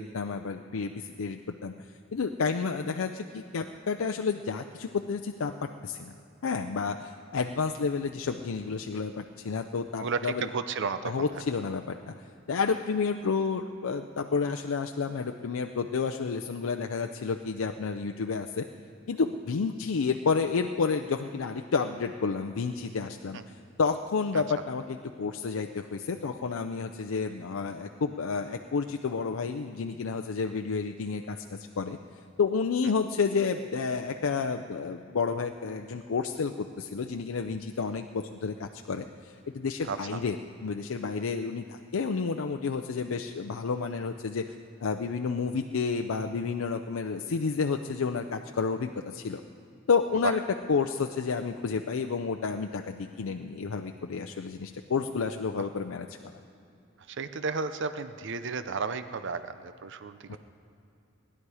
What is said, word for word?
দিতাম আবার পি পিসিতে এডিট করতাম। কিন্তু টাইম আ দেখা যাচ্ছে কি CapCut এ আসলে যা কিছু করতে যাচ্ছি তা পারতেছি না। হ্যাঁ? বা অ্যাডভান্স লেভেল এর যেসব জিনিসগুলো সেগুলো আর পারছি না। তো ওগুলা তারপরে আবার ঠিকঠাক হচ্ছিল না তখন, তাই হচ্ছিল না? না ব্যাপারটা। তো Adobe Premiere Pro আ তারপরে আসলে আসলাম Adobe Premiere Pro তেও আসলে লেসন গুলা দেখা যাচ্ছিল কি যে আপনার YouTube এ আছে। কিন্তু Vinci এরপরে এরপরে যখন কিনা আরেকটু আপগ্রেড করলাম, Vinci তে আসলাম। হুম, তখন আচ্ছা। ব্যাপারটা আমাকে একটু কোর্সে যাইতে হইছে। তখন আমি হচ্ছে যে আ খুব আ এক পরিচিত বড় ভাই যিনি কিনা হচ্ছে যে ভিডিও এডিটিং এর কাজ-টাজ করে। তো উনি হুম, হচ্ছে যে অ্যা একটা আ বড় ভাই একটা একজন কোর্স সেল করতেছিল যিনি কিনা Vinci তে অনেক বছর ধরে কাজ করে। এটা দেশের আচ্ছা। বাইরে, দেশের বাইরে উনি থাকে। উনি মোটামুটি হচ্ছে যে বেশ ভালো মানের হচ্ছে যে আ বিভিন্ন মুভিতে বা বিভিন্ন রকমের সিরিজে হচ্ছে যে উনার কাজ করার অভিজ্ঞতা ছিল। তো উনার বাহ! একটা কোর্স হচ্ছে যে আমি খুঁজে পাই এবং ওটা আমি টাকা দিয়ে কিনে নিই। এভাবে করে আসলে জিনিসটা কোর্স গুলো আসলে ওভাবে করে ম্যানেজ করা। সেক্ষেত্রে দেখা যাচ্ছে আপনি ধীরে, ধীরে ধারাবাহিকভাবে আগান। যে আপনার শুরুর দিকে